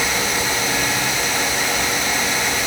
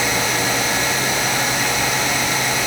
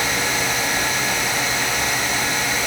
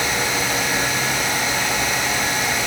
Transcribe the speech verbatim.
(no speech)